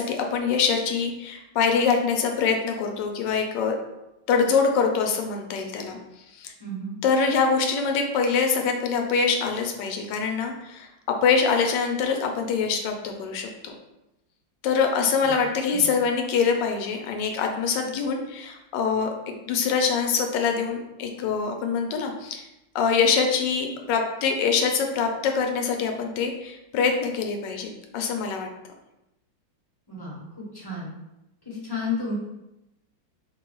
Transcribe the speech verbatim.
साठी आपण यशाची पायरी गाठण्याचा प्रयत्न करतो किंवा एक अ, तडजोड करतो असं म्हणता येईल त्याला. हं, हं. तर ह्या गोष्टींमध्ये पहिले सगळ्यात पहिले अपयश आलंच पाहिजे. कारण ना, अपयश आल्याच्या नंतरच आपण ते यश प्राप्त करू शकतो. तर असं मला वाटतं, की हे सर्वांनी केलं पाहिजे आणि एक आत्मसात घेऊन अ, एक दुसरा चान्स स्वतःला देऊन एक अ, आपण म्हणतो ना, अ, यशाची प्राप्ती यशाचं प्राप्त करण्यासाठी आपण ते प्रयत्न केले पाहिजेत, असं मला वाटतं. वाह! खूप छान. किती छान तुम्ही